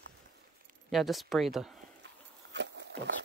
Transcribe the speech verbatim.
Yeah, just spray the bugs.